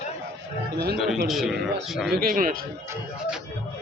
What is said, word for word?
ధరించి ఉన్నాడు.